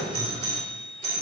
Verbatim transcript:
(no speech)